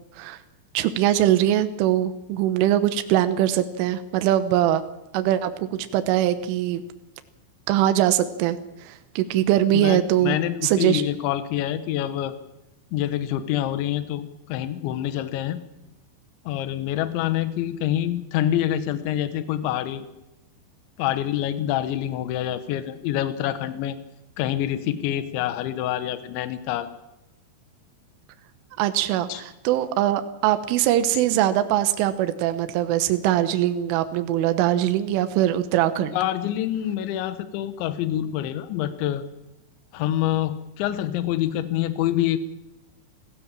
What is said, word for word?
छुट्टियां चल रही हैं तो घूमने का कुछ प्लान कर सकते हैं। मतलब अ, अगर आपको कुछ पता है कि कहाँ जा सकते हैं, क्योंकि गर्मी मैं है तो मैंने इसीलिए सजेशन। कॉल किया है कि अब जैसे कि छुट्टियां हो रही हैं तो कहीं घूमने चलते हैं। और मेरा प्लान है कि कहीं ठंडी जगह चलते हैं, जैसे कोई पहाड़ी पहाड़ी लाइक दार्जिलिंग हो गया, या फिर इधर उत्तराखंड में कहीं भी ऋषिकेश या हरिद्वार या फिर नैनीताल। अच्छा, तो अ, आपकी साइड से ज़्यादा पास क्या पड़ता है? मतलब वैसे दार्जिलिंग आपने बोला, दार्जिलिंग या फिर उत्तराखंड? दार्जिलिंग मेरे यहाँ से तो काफ़ी दूर पड़ेगा, बट हम अ, चल सकते हैं, कोई दिक्कत नहीं है। कोई भी एक